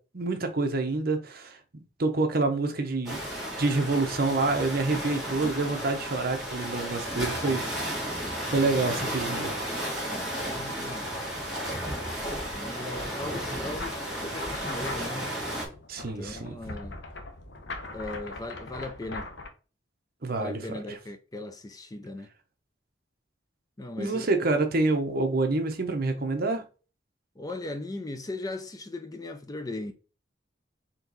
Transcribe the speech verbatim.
Muita coisa ainda. Tocou aquela música de, de revolução lá, eu me arrepiei todo, deu vontade de chorar, tipo, lembrando das coisas. Foi, foi legal essa coisa. Legal esse álbum mesmo, né? Sim, sim. Então, é, vale, vale a pena. Vale, vale a pena dar aquela assistida, né? Não, mas e você, eu... cara, tem algum anime assim pra me recomendar? Olha, anime, você já assistiu The Beginning of the Day?